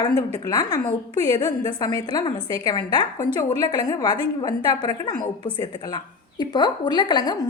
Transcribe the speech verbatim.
கலந்து விட்டுக்கலாம். நம்ம உப்பு எதுவும் இந்த சமயத்தில் நம்ம சேர்க்க வேண்டாம். கொஞ்சம் உருளைக்கிழங்கு வதங்கி வந்த பிறகு நம்ம உப்பு சேர்த்துக்கலாம். இப்போ உருளைக்கிழங்கு